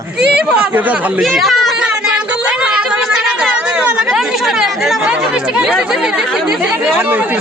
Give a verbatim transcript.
কি